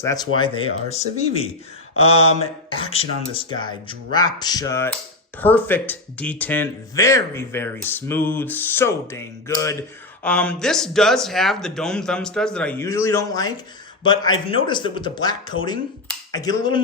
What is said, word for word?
That's why they are Civivi. Um, action on this guy. Drop shot. Perfect detent. Very, very smooth. So dang good. Um, this does have the dome thumb studs that I usually don't like. But I've noticed that with the black coating, I get a little